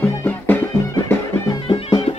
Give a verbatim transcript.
(no speech)